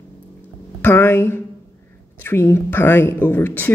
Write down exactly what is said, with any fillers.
pi, three pi over two.